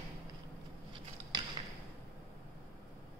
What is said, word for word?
(no speech)